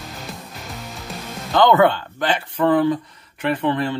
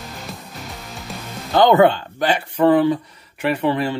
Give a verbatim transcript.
All right, back from Transform Him